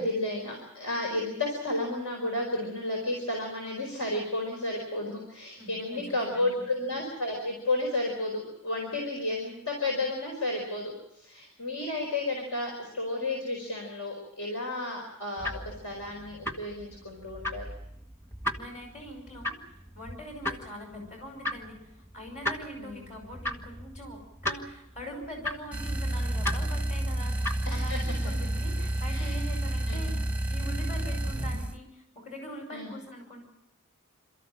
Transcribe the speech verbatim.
వీలైనా. ఆహ్, ఎంత స్థలమున్నా గూడా గృహిణులకి స్థలం అనేది సరిపోనే సరిపోదు. ఎన్ని కబోర్డ్‌లున్నా సరిపోనే సరిపోదు. వంటిల్లు ఎంత పెద్దగున్నా సరిపోదు. మీరైతే గనక స్టోరేజ్ విషయంలో ఎలా ఆహ్, ఒక స్థలాన్ని ఉపయోగించుకుంటూ ఉంటారు? నేనైతే ఇంట్లో వంటగది మాది చాలా పెద్దగా ఉండిద్దండి. అయినా గాని ఏంటో ఈ కబోర్డ్ ఇంకొంచెం ఒక్క అడుగు పెద్దగా ఉంటే ఇంక నాలుగు డబ్బాలు పడతాయి కదా! అలా అనిపిస్తుంది. అయితే ఏం చేశానంటే ఈ ఉల్లిపాయలు పెట్టుకుంటానికి ఒక దగ్గర ఉల్లిపాయల కోసాననుకోండి